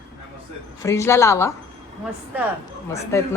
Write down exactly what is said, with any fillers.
फ्रीजला लावा. मस्त मस्त आहेत ना.